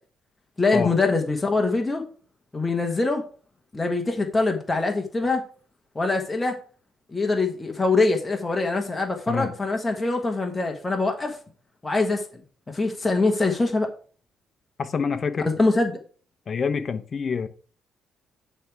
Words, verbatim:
تلاقي اه. المدرس بيصور فيديو وبينزله، لا بيتيح للطالب تعليقات يكتبها ولا اسئله، يقدر ي... فوريه، اسئله فوريه. انا مثلا قاعد بتفرج، تمام. فانا مثلا في نقطه ما فهمتهاش، فانا بوقف وعايز اسال، مفيش تسال مين، تسال الشاشه بقى. حسب ما انا بس فاكر، ده مصدق. ايامي كان في